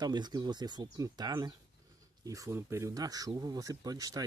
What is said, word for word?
talvez que você for pintar, né? E for no período da chuva, você pode estar